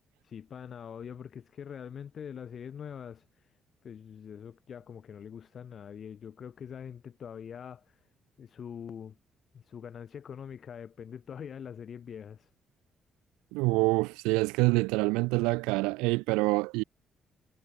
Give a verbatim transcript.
Sí, pana, obvio, porque es que realmente de las series nuevas, pues eso ya como que no le gusta a nadie. Yo creo que esa gente todavía, su, su ganancia económica depende todavía de las series viejas. Uf, sí, es que literalmente es la cara. Ey, pero